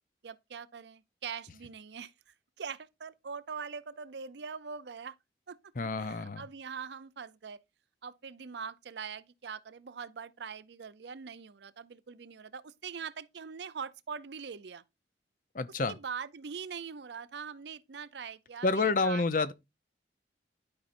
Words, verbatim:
कि अब क्या करें? कैश भी नहीं है। कैश तो ऑटो वाले को तो दे दिया, वो गया। हाँ, हाँ, अब हाँ। यहाँ हम फँस गए। अब फिर दिमाग चलाया कि क्या करें? बहुत बार ट्राई भी कर लिया, नहीं हो रहा था, बिल्कुल भी नहीं हो रहा था। उससे यहाँ तक कि हमने हॉटस्पॉट भी ले लिया। अच्छा, उसके बाद भी नहीं हो रहा था, हमने इतना ट्राई किया, फिर सर्वर डाउन हो हमारे जाता